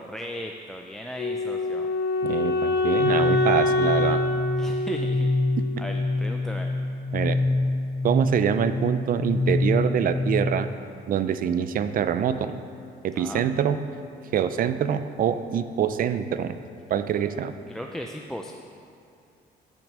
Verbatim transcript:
Correcto, bien ahí, socio. Eh, ¿qué? Nada, muy fácil, la verdad. A ver, pregúntame. Mire, ¿cómo se llama el punto interior de la Tierra donde se inicia un terremoto? ¿Epicentro, ah. geocentro o hipocentro? ¿Cuál cree que sea? Creo que es hipos.